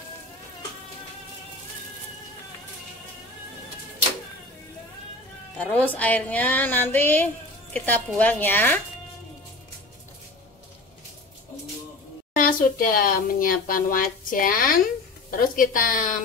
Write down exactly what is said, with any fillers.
Terus airnya nanti kita buang ya. Kita sudah menyiapkan wajan, terus kita